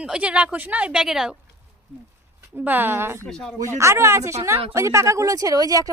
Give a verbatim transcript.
ওই যে রাখো শোনা, ওই ব্যাগে রাখো। বা আরো আছে শোনা, ওই যে পাকাগুলো ছেড়ে, ওই যে একটা